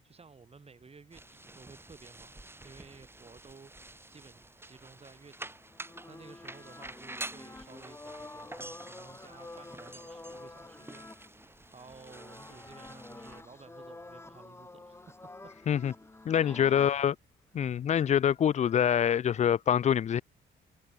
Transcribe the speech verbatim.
就像我们每个月月底都会特别忙，因为活都基本集中在月底。那那个时候的话，就会稍微早一点，可能想要发挥一点十个小时。然后我们组基本上都是老板不走，我也不好意思走。嗯哼，那你觉得，嗯，那你觉得雇主在就是帮助你们这些